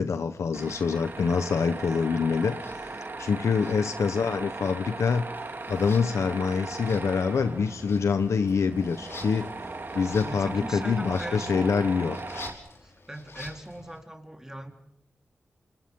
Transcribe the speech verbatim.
daha fazla söz hakkına sahip olabilmeli. Çünkü eskaza hani fabrika adamın sermayesiyle beraber bir sürü can da yiyebilir ki bizde Kimse fabrika kimseyi değil de başka şeyler yiyor. evet, en son zaten bu yan